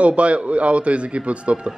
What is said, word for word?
O, baja auto jest aqui pod stop.